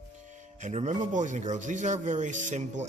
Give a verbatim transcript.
And remember, boys and girls, these are very simple